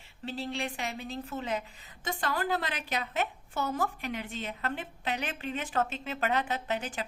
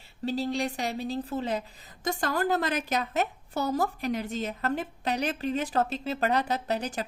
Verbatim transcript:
Meaningless है, meaningful है। तो साउंड हमारा क्या है, फॉर्म ऑफ एनर्जी है। हमने पहले प्रीवियस टॉपिक में पढ़ा था, पहले चैप्टर